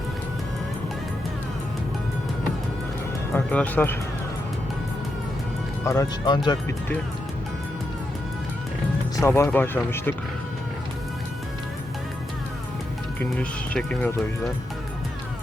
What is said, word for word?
Arkadaşlar, araç ancak bitti. Sabah başlamıştık. Gündüz çekemiyordu o yüzden.